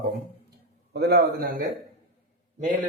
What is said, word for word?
முதலாவது நாங்க மேல